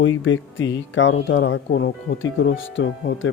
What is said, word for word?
ওই ব্যক্তি কারো দ্বারা কোনো ক্ষতিগ্রস্ত হতে